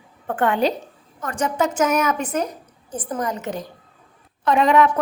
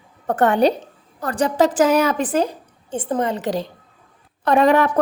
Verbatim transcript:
पका लें और जब तक चाहें आप इसे इस्तेमाल करें। और अगर आपको